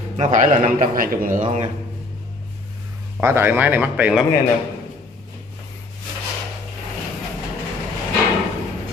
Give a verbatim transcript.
Nó phải là năm trăm hai mươi ngựa không nha. Quá tại máy này mắc tiền lắm nha anh em.